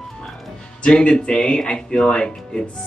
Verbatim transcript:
During the day, I feel like it's